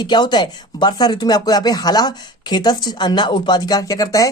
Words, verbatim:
क्या होता है, वर्षा ऋतु में आपको यहाँ पे हला खेतस्य अन्ना उत्पादिका क्या करता है,